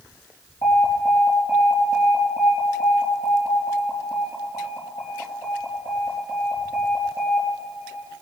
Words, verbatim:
(no speech)